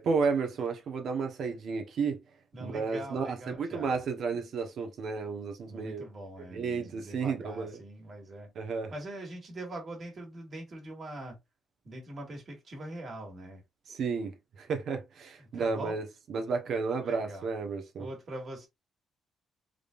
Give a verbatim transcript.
Pô, Emerson, acho que eu vou dar uma saidinha aqui, Não, mas, legal, nossa, é legal, muito Thiago. massa entrar nesses assuntos, né? Uns assuntos Muito meio bom, é. A diferentes, gente assim, dá devagar, uma... assim, mas é. Aham. Mas é, a gente devagou dentro, do- dentro de uma, dentro de uma perspectiva real, né? Sim. Tá Não, bom? mas, mas bacana. Um abraço, Legal. Emerson. Outro para você.